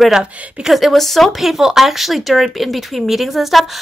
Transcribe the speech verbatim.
rid of, because it was so painful. Actually, during in between meetings and stuff,